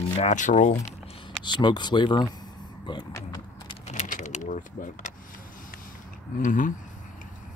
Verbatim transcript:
natural smoke flavor, but what's that worth? But mm-hmm.